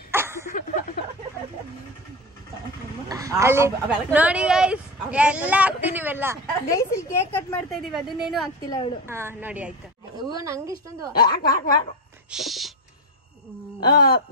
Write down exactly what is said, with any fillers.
ನೋಡಿ ಗೈಸ್ ಎಲ್ಲ ಹಾಕ್ತೀನಿ ಇವೆಲ್ಲ ಗೈಸ್ ಇಲ್ಲಿ ಕೇಕ್ ಕಟ್ ಮಾಡ್ತಾ ಇದೀವಿ ಅದನ್ನೇನು ಆಗ್ತಿಲ್ಲ ಅವಳು ಹಾ ನೋಡಿ ಆಯ್ತು ನಂಗೆ ಇಷ್ಟೊಂದು